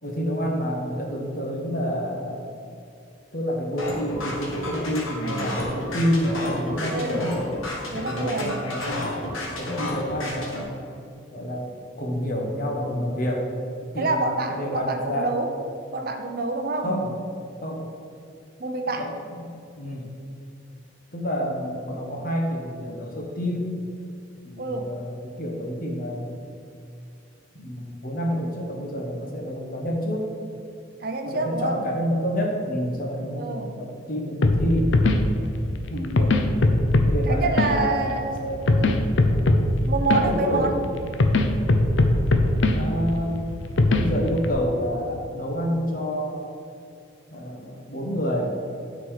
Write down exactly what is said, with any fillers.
Rồi thì nấu ăn mà dẫn được tới là tôi là phải vô tư cùng hiểu nhau cùng một việc. Thế là bọn bạn bọn bạn cũng nấu, bọn bạn cũng nấu đúng không? Không, không. Một mình bạn. Ừ. Tức là bọn nó có hai kiểu kiểu là sơ team. Ừ. Kiểu đấy thì là bốn năm mình trước và bây giờ nó sẽ có cá nhân trước. Cá nhân trước. Chọn cá nhân tốt nhất. Ừ. Sau đấy ừ. team thi. Cá nhân là một món hay mấy món?